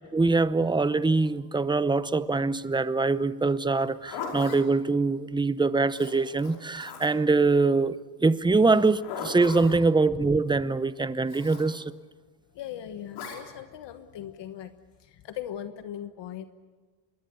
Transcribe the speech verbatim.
We have already covered lots of points that why people are not able to leave the bad situation. And uh, if you want to say something about more, then we can continue this. Yeah, yeah, yeah. There's something I'm thinking. Like, I think one turning point